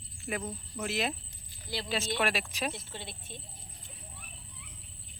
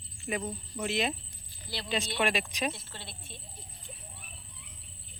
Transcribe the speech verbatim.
লেবু ভরিয়ে টেস্ট করে দেখছে টেস্ট করে দেখছি